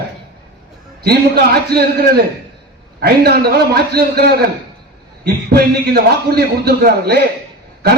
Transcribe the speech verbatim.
திமுக ஆட்சியில் இருக்கிறது, ஐந்தாண்டு காலம் ஆட்சியில் இருக்கிறார்கள். இப்ப இன்னைக்கு இந்த வாக்குறுதியை கொடுத்திருக்கிறார்களே,